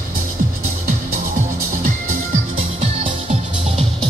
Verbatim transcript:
(no speech)